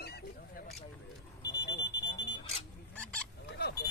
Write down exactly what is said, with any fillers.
ต้องใช้บัตรไปเลย